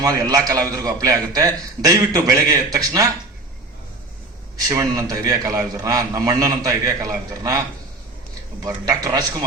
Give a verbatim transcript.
ಎಲ್ಲಾ ಕಲಾವಿದರಿಗೂ ಅಪ್ಲೈ ಆಗುತ್ತೆ. ದಯವಿಟ್ಟು ಬೆಳಗ್ಗೆ ಎದ್ದ ತಕ್ಷಣ ಶಿವಣ್ಣನಂತ ಹಿರಿಯ ಕಲಾವಿದರನ್ನ, ನಮ್ಮ ಅಣ್ಣನಂತ ಹಿರಿಯ ಕಲಾವಿದರನ್ನ, ಡಾಕ್ಟರ್ ರಾಜ್ಕುಮಾರ್